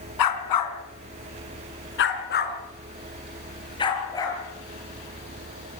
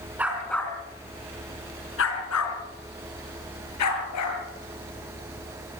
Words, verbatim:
(no speech)